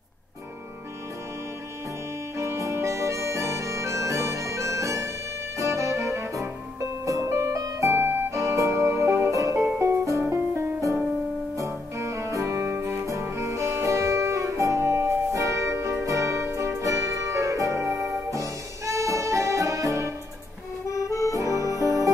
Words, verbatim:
(no speech)